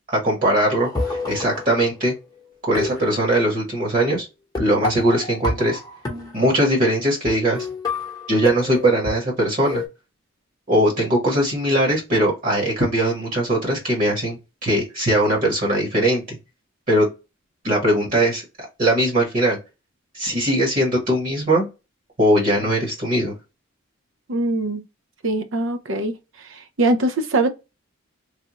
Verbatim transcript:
a compararlo exactamente con esa persona de los últimos años, lo más seguro es que encuentres muchas diferencias que digas, yo ya no soy para nada esa persona, o tengo cosas similares, pero he cambiado en muchas otras que me hacen que sea una persona diferente. Pero la pregunta es la misma al final, ¿si sigues siendo tú misma o ya no eres tú misma? Mm, sí, ah, okey. Ya, entonces, ¿sabes?